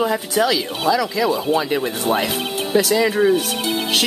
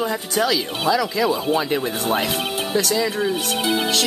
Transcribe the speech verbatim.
I have to tell you, I don't care what Juan did with his life. Miss Andrews, she